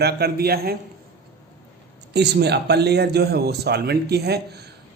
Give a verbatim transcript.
कर दिया है। इसमें अपर लेयर जो है वो सॉल्वेंट की है